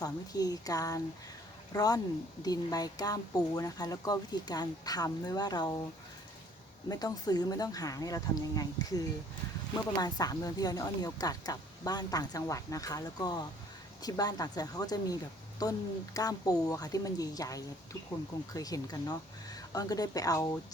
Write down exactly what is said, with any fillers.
สอนวิธีการร่อนดินใบก้ามปูนะคะแล้วก็วิธีการทำด้วยว่าเราไม่ต้องซื้อไม่ต้องหาเนี่ยเราทำยังไงคือเมื่อประมาณสามเดือนที่แล้วเนี่ยอ้อมีโอกาสกลับบ้านต่างจังหวัดนะคะแล้วก็ที่บ้านต่างจังหวัดเขาก็จะมีแบบต้นก้ามปูค่ะที่มันใหญ่ๆทุกคนคงเคยเห็นกันเนาะอ้อนก็ได้ไปเอา